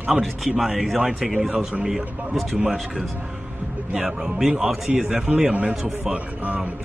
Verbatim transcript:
I'm gonna just keep my eggs. Y'all ain't taking these hoes from me. It's too much, cause yeah, bro. Being off T is definitely a mental fuck. Um,